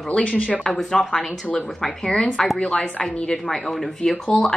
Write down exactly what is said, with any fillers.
relationship. I was not planning to live with my parents. I realized I needed my own vehicle